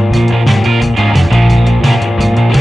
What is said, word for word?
(no speech)